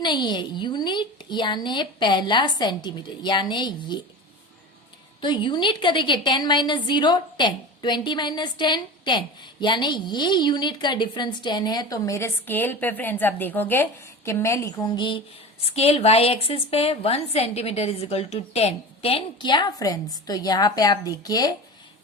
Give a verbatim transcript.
नहीं है, यूनिट यानी पहला सेंटीमीटर यानी ये। तो यूनिट का देखिए ten minus zero ten, twenty minus ten ten, यानी ये यूनिट का डिफरेंस टेन है। तो मेरे स्केल पे फ्रेंड्स आप देखोगे कि मैं लिखूंगी स्केल वाई एक्सिस पे one centimetre is equal to ten. Ten क्या फ्रेंड्स, तो यहाँ पे आप देखिए